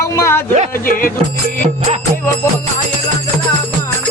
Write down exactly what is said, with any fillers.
माझं जे दुरी देव बोलाय लागला बाण